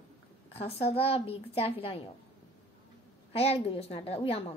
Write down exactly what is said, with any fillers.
Kasada bilgisayar falan yok. Hayal görüyorsun arada, uyanmamış.